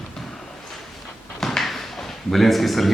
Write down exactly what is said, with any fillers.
Беленський Сергій